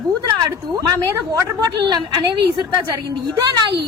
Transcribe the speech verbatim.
బూతులు ఆడుతూ మా మీద వాటర్ బాటిల్ అనేవి ఇసురుతా జరిగింది. ఇదే నా